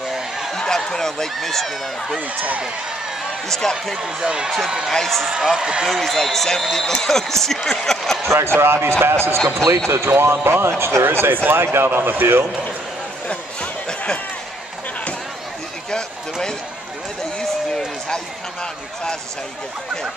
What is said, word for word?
He got put on Lake Michigan on a buoy trying to. He's got pictures of him chipping ices off the buoys like seventy below zero. Trexler Hobbies pass is complete to Jawan Bunch. There is a flag down on the field. you, you got, the way the way they used to do it is how you come out in your class is how you get the pick.